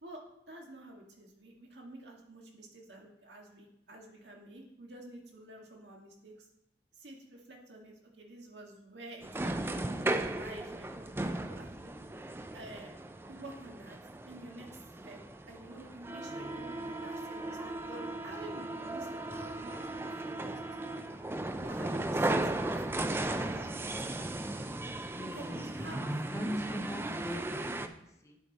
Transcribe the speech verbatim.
But that's not how it is. We, we can make as much mistakes as, as we as we can make. We just need to learn from our mistakes. Sit, reflect on it. Okay, this was where I uh, work on that in the next step. I will make sure you do that same mistake. But I will